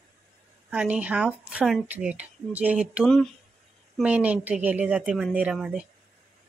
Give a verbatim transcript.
आणि हा front gate म्हणजे इथून मेन एंट्री केली जाते मंदिरामध्ये.